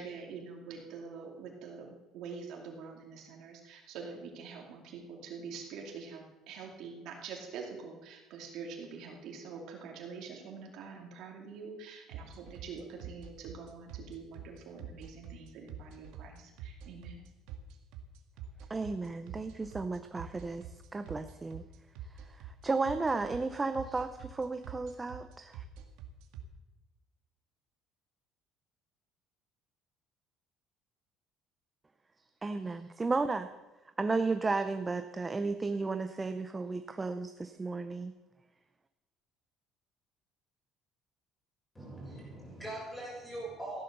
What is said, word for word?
it, you know, with the with the ways of the world in the centers, so that we can help more people to be spiritually health, healthy, not just physical, but spiritually be healthy. So congratulations, woman of God. I'm proud of you, and I hope that you will continue to go on to do wonderful and amazing things in the body of Christ. Amen. Amen. Thank you so much, prophetess. God bless you. Joanna, any final thoughts before we close out? Amen. Simona, I know you're driving, but uh, anything you want to say before we close this morning? God bless you all.